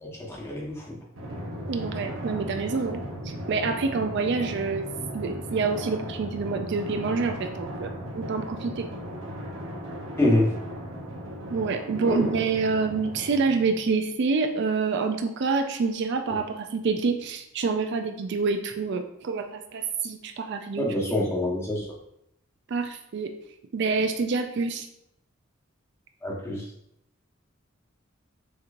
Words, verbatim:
Donc ça te régalait de fou. Ouais, non mais tu as raison. Mais après quand on voyage, heu, c il y a aussi l'opportunité de moi de bien manger en fait, donc heu, autant en profiter. Mmh mh. Ouais, bon, mais hem, tu sais, là, je vais te laisser. Heu, en tout cas, tu me diras par rapport à cet été, tu m'enverras des vidéos et tout, heu, comment ça se passe si tu pars à Rio, Ouais, de du toute façon, coup. on s'envoie un message. Parfait. Beh, je te dis à plus. À plus.